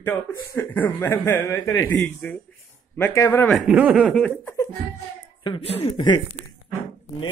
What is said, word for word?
तो मैं मैं मैं तेरे ठीक से मैं कैमरा मैन हूँ।